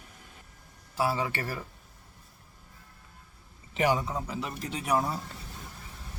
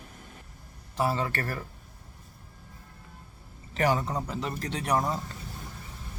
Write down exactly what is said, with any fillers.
ਤਾਂ ਕਰਕੇ ਫਿਰ ਧਿਆਨ ਰੱਖਣਾ ਪੈਂਦਾ ਵੀ ਕਿਤੇ ਜਾਣਾ